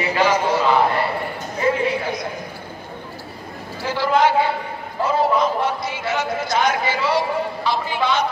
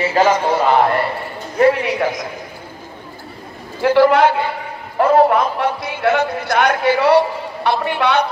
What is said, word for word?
गलत हो रहा है, ये भी नहीं कर सकते, ये दुर्भाग्य। और वो वामपंथी गलत विचार के लोग अपनी बात